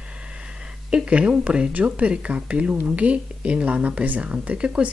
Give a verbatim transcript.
il che è un pregio per i capi lunghi in lana pesante, che così